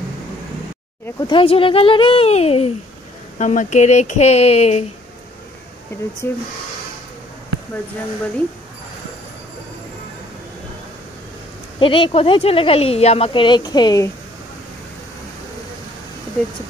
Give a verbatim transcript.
এরা কোথায় চলে গেল রে আমাকে রেখে? এটা হচ্ছে বজরংবলী। রে কোথায় চলে গেলি আমাকে রেখে? এটা হচ্ছে